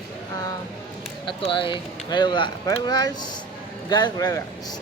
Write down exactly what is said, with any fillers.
Uh, ato ay fried rice, garlic rice.